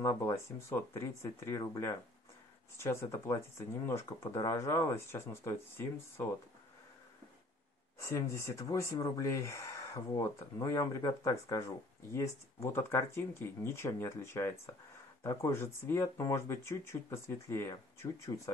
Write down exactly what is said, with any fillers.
Она была семьсот тридцать три рубля. Сейчас эта платьице немножко подорожала. Сейчас она стоит семьсот семьдесят восемь рублей. Вот. Но я вам, ребята, так скажу. Есть вот от картинки ничем не отличается. Такой же цвет, но может быть чуть-чуть посветлее. Чуть-чуть.